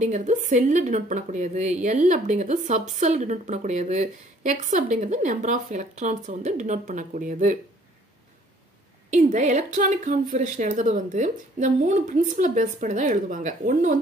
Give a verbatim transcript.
அப்படிங்கிறது செல் டினோட் பண்ணக்கூடியது, L அப்படிங்கிறது சப்செல் டினோட் பண்ணக்கூடியது, X அப்படிங்கிறது நம்பர் ஆஃப் எலக்ட்ரான்ஸ் வந்து டினோட் பண்ணக்கூடியது. இந்த எலக்ட்ரானிக் கான்ஃபிகரேஷன் எழுதுறது வந்து இந்த மூணு பிரின்சிபலை பேஸ் பண்ணி தான் எழுதுவாங்க. ஒன்று வந்து